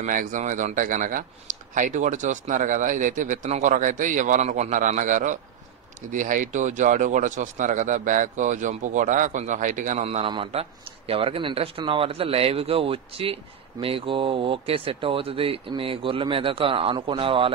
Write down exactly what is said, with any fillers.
Maximum ఇది ఉంటాయి కనుక హైట్ కూడా చూస్తున్నారు కదా, ఇదైతే విత్తనం కొరకు అయితే ఇవ్వాలనుకుంటున్నారు అన్నగారు. ఇది హైట్ జాడు కూడా చూస్తున్నారు కదా, బ్యాక్ జంపు కూడా కొంచెం హైట్ గానే ఉందన్నమాట. ఎవరికైనా ఇంట్రెస్ట్ ఉన్న వాళ్ళైతే లైవ్ గా వచ్చి మీకు ఓకే సెట్ అవుతుంది మీ గొర్రెల మీద అనుకునే వాళ్ళ